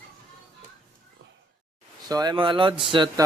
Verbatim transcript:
So ay mga Lods, at